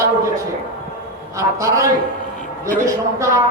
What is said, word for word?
উঠেছে, আর তারাই যদি সংখ্যা